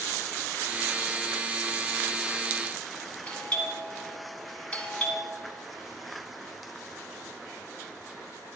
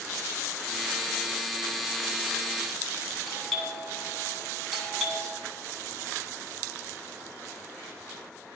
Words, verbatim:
(no speech)